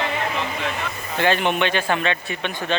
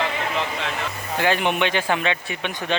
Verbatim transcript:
guys मुंबईच्या सम्राटची पण सुद्धा